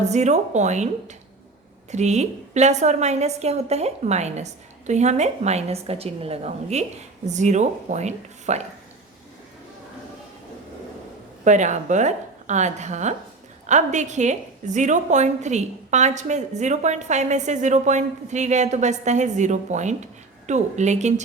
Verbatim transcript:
Zero point three plus और minus क्या होता है माइनस, तो यहाँ मैं माइनस का चिन्ह लगाऊंगी। ज़ीरो पॉइंट फाइव बराबर आधा। अब देखिए ज़ीरो पॉइंट थ्री, पाँच में ज़ीरो पॉइंट फाइव में से ज़ीरो पॉइंट थ्री गया तो बचता है ज़ीरो पॉइंट टू, लेकिन